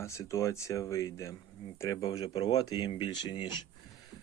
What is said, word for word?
ситуація вийде. Треба вже порвати їм більше, ніж